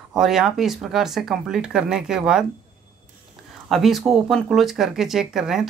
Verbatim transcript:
और यहाँ पे इस प्रकार से कंप्लीट करने के बाद अभी इसको ओपन क्लोज करके चेक कर रहे हैं।